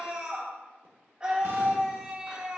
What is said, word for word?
(no speech)